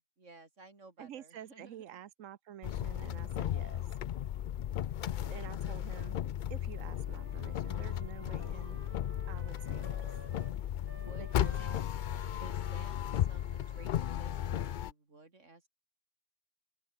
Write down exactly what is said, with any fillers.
Yes, I know And he better. says that he asked my permission, and I said, "Yes." And I told him, "If you ask my permission, there's no way in I would say yes." Would Because is is that some trait of his where he would ask